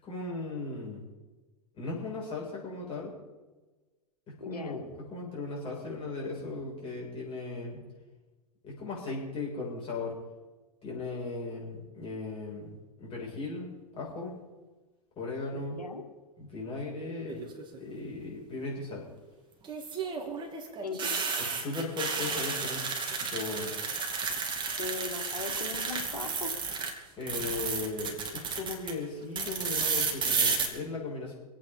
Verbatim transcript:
como un... no es una salsa como tal, es como, Ya. es como entre una salsa y un aderezo que tiene... Es como aceite con sabor. Tiene eh, perejil, ajo, Ya. orégano, vinagre y pimienta y sal. Qu'est-ce rouleau d'escalope? Es súper fuerte. Eh, no sabes si es un papo. Eh, es como que sí, como que no, porque es la combinación.